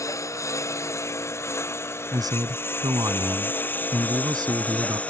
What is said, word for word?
I said, "Go on, Anne, and we will see if you adopt